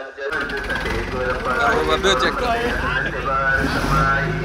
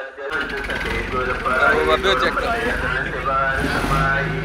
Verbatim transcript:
कर वो बाबे चेक कर